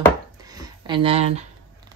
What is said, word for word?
And then